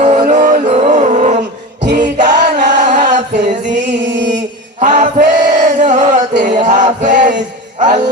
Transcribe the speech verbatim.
ঠিকানা হাফেজি হাফেজ হতে হাফেজ।